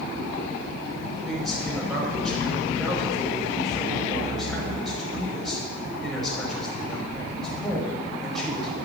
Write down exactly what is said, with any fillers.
Things came about which undoubtedly confirmed what has happened to Venus in as much as the young man was born, and she was